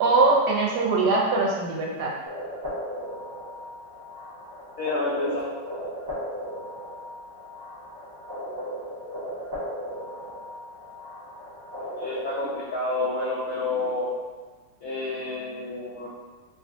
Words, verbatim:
o tener seguridad pero sin libertad. Déjame pensar. Está complicado, bueno, pero